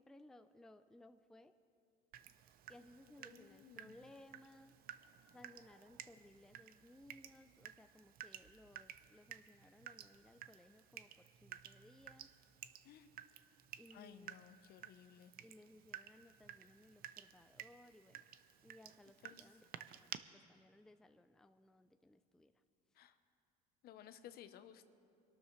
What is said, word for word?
siempre lo, lo, lo fue. Y así se solucionó el problema. Sancionaron terrible a los niños, o sea, como que los, los sancionaron a no ir al colegio como por quince días. Y, Ay, no, qué horrible. Y les hicieron anotación en el observador y bueno, y hasta los cambiaron de los cambiaron de salón a uno donde yo no estuviera. Lo bueno es que se hizo justicia.